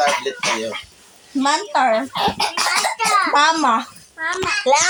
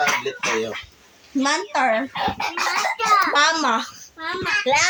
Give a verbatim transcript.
tablet kayo. Mantar. Mama. Mama. La.